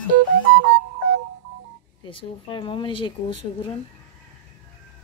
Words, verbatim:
So far, mama ni siya kusog ron.